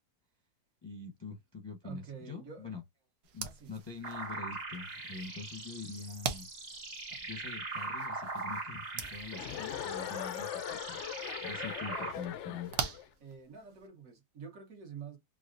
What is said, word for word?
¿Y tú, tú qué Ok, opinas? Yo, yo, bueno, así. no te di mi veredicto. eh, Entonces yo diría, yo soy el carry, así que yo me quedo con todas las kills y las demás las escucho. Ahora sí tú, porque me perdí. Eh, no, no te preocupes. Yo creo que yo soy más.